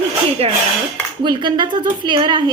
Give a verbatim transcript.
हे करणार आहोत. गुलकंदाचा जो फ्लेवर आहे